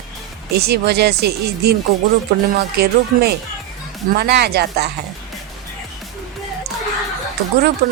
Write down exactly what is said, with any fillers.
इसी वजह से इस दिन को गुरु पूर्णिमा के रूप में मनाया जाता है। तो गुरु